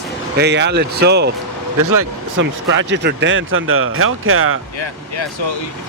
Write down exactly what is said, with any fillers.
Hey Alex, so there's like some scratches or dents on the Hellcat. Yeah, yeah, so